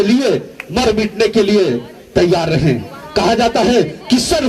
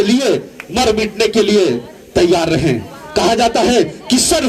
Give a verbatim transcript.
लिए मर मिटने के लिए तैयार रहें। कहा जाता है कि सर